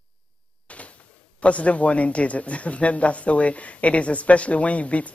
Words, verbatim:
positive one indeed. Then that's the way it is, especially when you beat